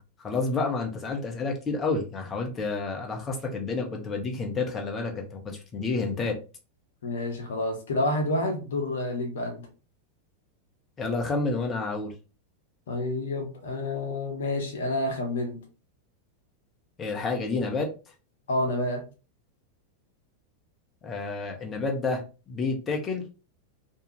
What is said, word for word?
خلاص بقى، ما انت سألت اسئله كتير قوي، يعني حاولت الخص لك الدنيا، كنت بديك هنتات، خلي بالك انت ما كنتش بتديني هنتات. ماشي خلاص كده، واحد واحد. دور ليك بقى انت. يلا خمن وانا هقول. طيب آه ماشي، انا خمنت. إيه الحاجه دي؟ نبات؟ اه نبات. آه النبات ده بيتاكل؟